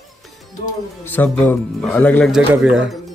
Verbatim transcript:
सब अलग अलग जगह पे है।